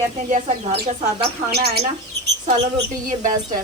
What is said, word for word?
कहते हैं जैसा घर का सादा खाना है ना, सालन रोटी ये बेस्ट है।